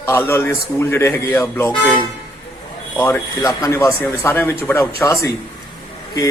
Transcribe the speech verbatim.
ਆਲੇ ਦੁਆਲੇ ਦੇ ਸਕੂਲ ਜਿਹੜੇ ਹੈਗੇ ਆ ਬਲਾਕ ਦੇ ਔਰ ਇਲਾਕਾ ਨਿਵਾਸੀਆਂ ਦੇ ਸਾਰਿਆਂ ਵਿੱਚ ਬੜਾ ਉਤਸ਼ਾਹ ਸੀ ਕਿ